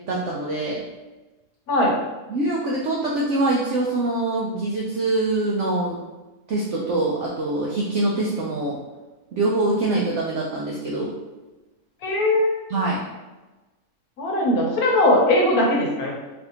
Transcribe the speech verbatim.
だったので、はい。ニューヨークで取った時は一応その技術のテストと、あと筆記のテストも両方受けないとダメだったんですけど、へえ。はい。あるんだ。それも英語だけですか？